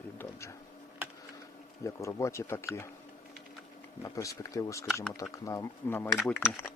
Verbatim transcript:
Добре. Як у роботі, так і на перспективу, скажімо так, на, на майбутнє.